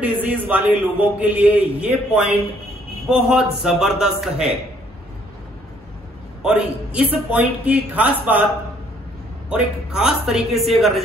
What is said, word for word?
Disease वाले लोगों के लिए ये पॉइंट बहुत जबरदस्त है। और इस पॉइंट की खास बात और एक खास तरीके से अगर